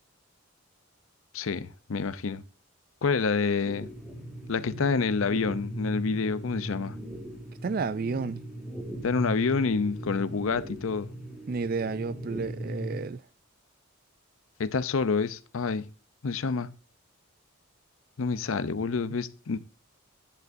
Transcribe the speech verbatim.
Sí, me imagino. ¿Cuál es la de... la que está en el avión, en el video? ¿Cómo se llama? Que está en el avión. Está en un avión y con el Bugatti y todo. Ni idea, yo ple- el- Está solo, es... Ay, ¿cómo se llama? No me sale, boludo. ¿Ves?